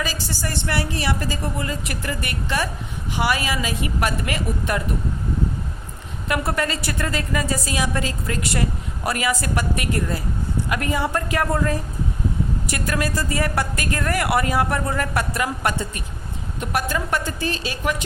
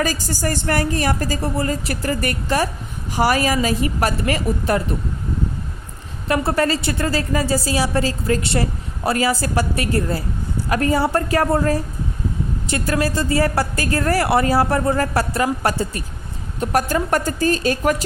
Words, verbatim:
Exercise में आएंगे। यहाँ पे देखो बोले चित्र देखकर हाँ या नहीं पद में उत्तर दो। तो हमको पहले चित्र देखना, जैसे यहाँ पर एक वृक्ष है और यहाँ से पत्ते गिर रहे हैं। अभी यहाँ पर क्या बोल रहे हैं, चित्र में तो दिया है पत्ते गिर रहे हैं और यहाँ पर बोल रहे हैं पत्रम पतति। तो पत्रम पतति एक वचन